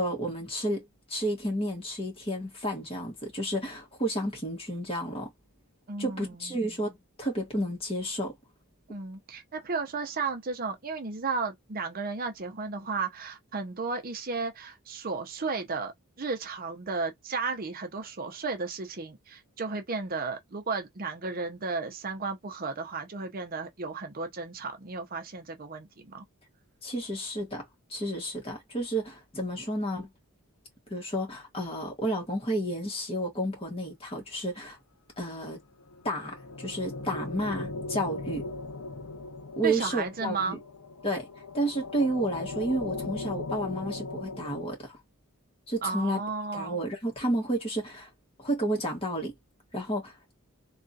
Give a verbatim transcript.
我们吃吃一天面，吃一天饭这样子，就是互相平均这样咯，就不至于嗯说特别不能接受。嗯，那譬如说像这种，因为你知道两个人要结婚的话，很多一些琐碎的日常的家里很多琐碎的事情就会变得，如果两个人的三观不合的话，就会变得有很多争吵。你有发现这个问题吗？其实是的，其实是的，就是怎么说呢？比如说，呃，我老公会沿袭我公婆那一套，就是呃打，就是打骂教育、威慑对小孩子吗？教育。对，但是对于我来说，因为我从小我爸爸妈妈是不会打我的，是从来不会打哦，我，然后他们会就是会跟我讲道理，然后